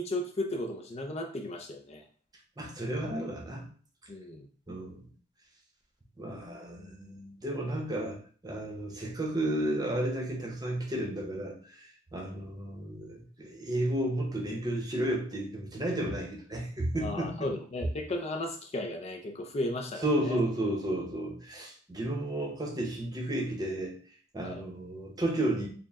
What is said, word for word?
道を聞くってこともしなくなってきましたよね。まあそれはあるわな。うん。うん。まあでもなんかあのせっかくあれだけたくさん来てるんだからあの英語をもっと勉強しろよっていう気持ちないでもないけどね。ああ、そうですね。せっかく話す機会がね、結構増えましたからね。そうそうそうそうそう。自分もかつて新宿駅で、あの、都庁に